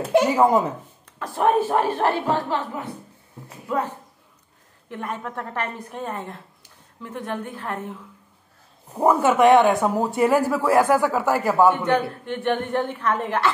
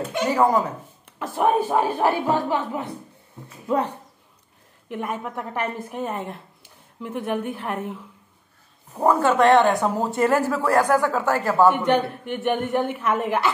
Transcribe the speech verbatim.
नहीं खाऊंगा मैं। सॉरी सॉरी सॉरी बस बस बस बस। ये लाई पत्ता का टाइम इसका ही आएगा, मैं तो जल्दी खा रही हूँ। कौन करता है यार ऐसा? मुंह चैलेंज में कोई ऐसा ऐसा करता है क्या? बात ये जल्दी जल्दी खा लेगा।